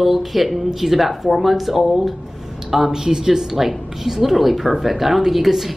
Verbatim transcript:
Little kitten, she's about four months old. Um, she's just like, she's literally perfect. I don't think you could say